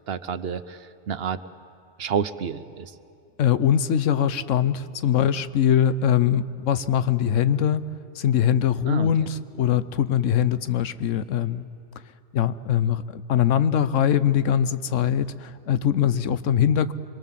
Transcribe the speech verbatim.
da grade 'ne Art Schauspiel ist? Äh, unsicherer Stand zum Beispiel, ähm, was machen die Hände? Sind die Hände Ah, okay. ruhend oder tut man die Hände zum Beispiel, ähm, ja, ähm, r aneinander reiben die ganze Zeit? Äh, tut man sich oft am Hinterg